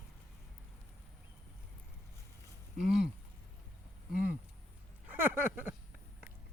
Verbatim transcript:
Mm. Mm.